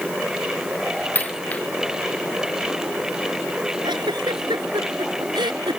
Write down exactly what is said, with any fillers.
(no speech)